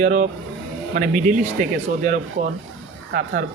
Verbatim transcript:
আরব মানে middle east থেকে Saudi আরব কোন কাতার